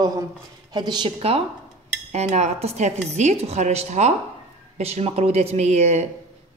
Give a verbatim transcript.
هذه الشبكه انا غطستها في الزيت وخرجتها باش المقلودات ما